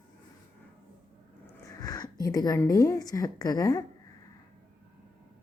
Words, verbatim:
ఇదిగండి చక్కగా